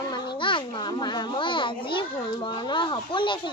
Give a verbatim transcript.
Mendingan mama mau lagi hulmono hapun deh